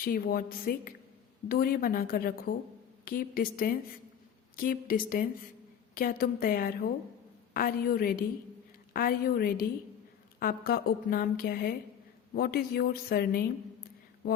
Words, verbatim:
she was sick, दूरी बनाकर रखो, कीप डिस्टेंस, कीप डिस्टेंस, क्या तुम तैयार हो, are you ready, are you ready, आपका उपनाम क्या है, वॉट इज़ योर सरनेम,